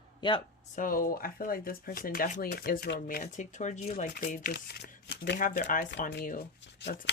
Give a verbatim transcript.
Yep. So I feel like this person definitely is romantic towards you. Like they just, they have their eyes on you. That's